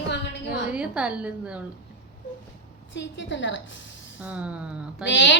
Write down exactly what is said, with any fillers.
തല്ലുന്നോളൂ ചേച്ചി തല്ലറ